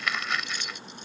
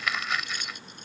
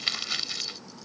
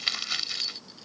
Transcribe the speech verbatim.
(no speech)